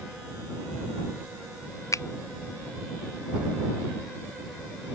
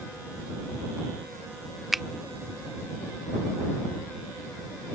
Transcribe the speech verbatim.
(no speech)